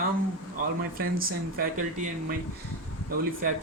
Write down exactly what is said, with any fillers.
all my friends and faculty and my lovely faculty.